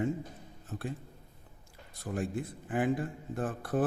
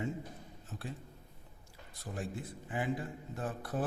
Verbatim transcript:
and okay, so like this, and the curve